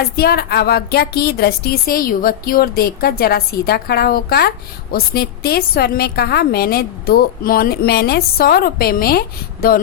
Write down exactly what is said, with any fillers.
नज़दिया और अवज्ञा की दृष्टि से युवक की ओर देखकर जरा सीधा खड़ा होकर उसने तेज स्वर में कहा, मैंने दो मैंने सौ रुपए में दोनों